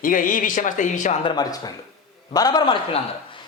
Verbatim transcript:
ఇక ఈ విషయం వస్తే ఈ విషయం అందరూ మర్చిపోయారు, బరాబర్ మర్చిపోయారు అందరూ.